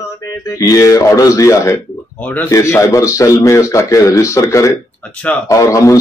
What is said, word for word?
ये ऑर्डर्स दिया है कि साइबर सेल में इसका केस रजिस्टर करे। अच्छा। और हम